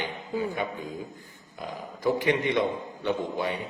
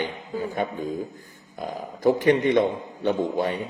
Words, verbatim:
นะครับหรือโทเค็นที่เราระบุไว้